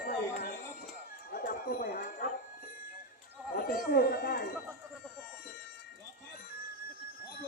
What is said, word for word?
จับตัวไปหาครับเราจะสู้ก็ได้